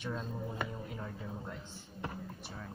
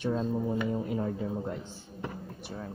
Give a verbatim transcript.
Picturean mo muna yung in-order mo guys. Picturean.